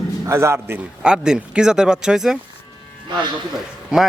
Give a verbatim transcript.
আজ আট দিন আট দিন কি জাতের বাচ্চা হয়েছে? মায়ের